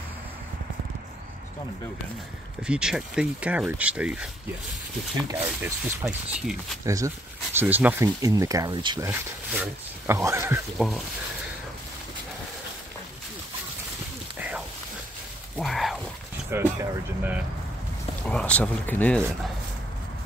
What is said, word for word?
It's done and built, isn't it? Have you checked the garage, Steve? Yeah, there's two garages. This place is huge. Is it? So there's nothing in the garage left? There is. Oh, yeah. What? Ow. Wow. First garage in there. Well, let's have a look in here then.